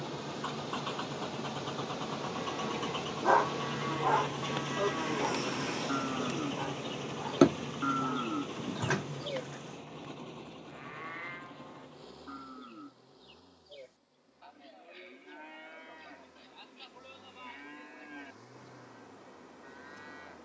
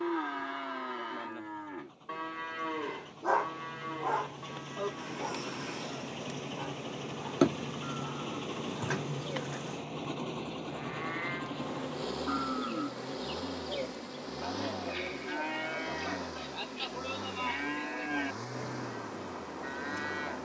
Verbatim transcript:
(no speech)